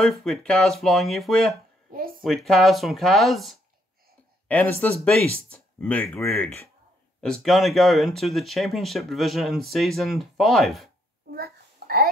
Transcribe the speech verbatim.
roof with cars flying everywhere. Yes. With cars from cars. And it's this beast, Megwig, is going to go into the championship division in season five.